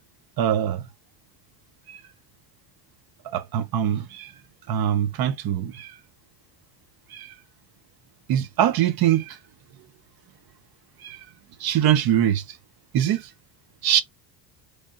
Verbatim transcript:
Uh, I, I'm, I'm, I'm trying to. Is how do you think children should be raised? Is it